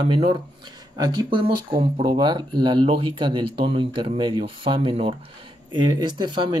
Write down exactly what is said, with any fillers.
menor. Aquí podemos comprobar la lógica del tono intermedio, fa menor. Este fa menor